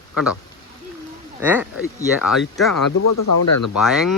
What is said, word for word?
കണ്ടോ? ഏ അയിറ്റ അതുപോലത്തെ സൗണ്ട് ആയിരുന്നു. ഭയങ്കര